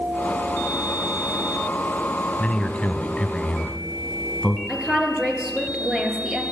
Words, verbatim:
Many are killed every year. Both I caught in Drake's swift glance the